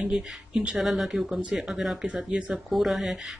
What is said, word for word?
इंशाल्लाह अल्लाह के हुक्म से अगर आपके साथ ये सब हो रहा है